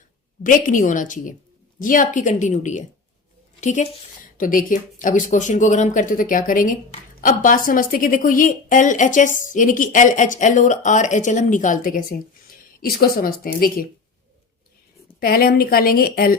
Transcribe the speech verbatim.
Break नहीं होना चाहिए, ये आपकी कंटिन्यूटी है। ठीक है, तो देखिए अब इस क्वेश्चन को अगर हम करते तो क्या करेंगे, अब बात समझते कि देखो ये एल एच एस यानी कि एल एच एल और आर एच एल हम निकालते कैसे हैं, इसको समझते हैं। देखिए पहले हम निकालेंगे एल